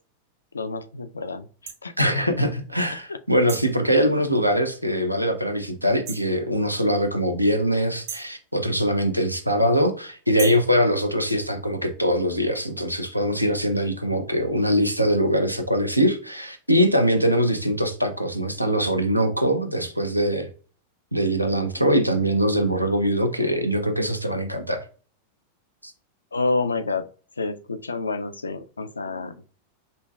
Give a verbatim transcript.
Los más recuerdan. Bueno, sí, porque hay algunos lugares que vale la pena visitar y que uno solo abre como viernes, otro solamente el sábado, y de ahí en fuera los otros sí están como que todos los días. Entonces podemos ir haciendo ahí como que una lista de lugares a cuáles ir. Y también tenemos distintos tacos, ¿no? Están los Orinoco después de, de ir al antro y también los del Borrego Viudo, que yo creo que esos te van a encantar. Oh my God, se escuchan buenos, sí. O sea,